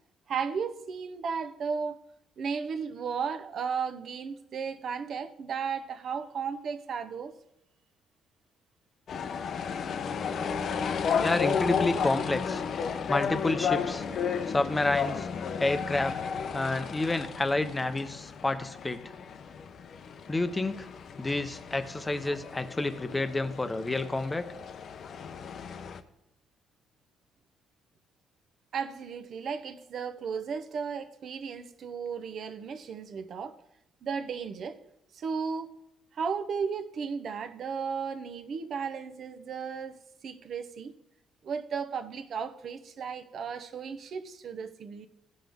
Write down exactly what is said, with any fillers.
Have you seen that the naval war uh, games they conduct? That how complex are those? They are incredibly complex. Multiple ships, submarines, aircraft, and even allied navies participate. Do you think these exercises actually prepare them for a real combat? Absolutely, like it's the closest uh, experience to real missions without the danger. So, how do you think that the Navy balances the secrecy with the public outreach, like uh, showing ships to the civilian?